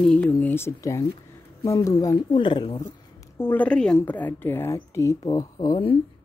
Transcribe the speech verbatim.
Ini Yunge sedang membuang ular, lor. Ular yang berada di pohon